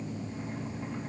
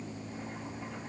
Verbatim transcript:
(no speech)